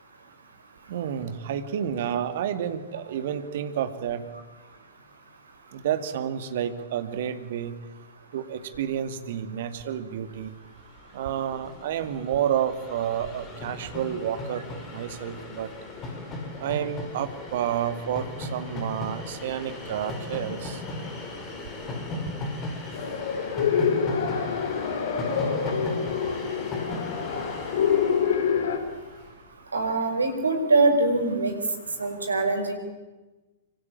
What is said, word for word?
Hmm, hiking. Uh, I didn't even think of that. That sounds like a great way to experience the natural beauty. Uh, I am more of uh, a casual walker myself, but I am up uh, for some uh, scenic uh, trails. Uh, we could uh, do mix some challenging